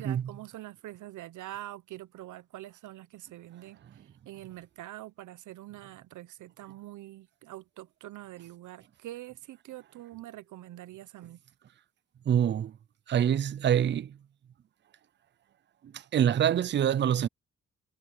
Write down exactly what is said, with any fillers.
sea, cómo son las fresas de allá o quiero probar cuáles son las que se venden en el mercado para hacer una receta muy autóctona del lugar. ¿Qué sitio tú me recomendarías a mí? Uh, ahí es, ahí, en las grandes ciudades no los